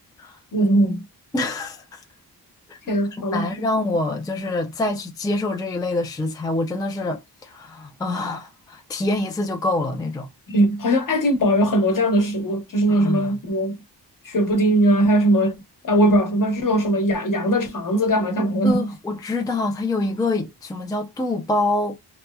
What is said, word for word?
嗯，天呐，好难让我就是再去接受这一类的食材，我真的是啊，体验一次就够了那种。嗯，好像爱丁堡有很多这样的食物，就是那种什么什么雪布丁啊，还有什么啊，我也不知道什么这种什么羊羊的肠子干嘛干嘛的。呃，我知道它有一个什么叫肚包，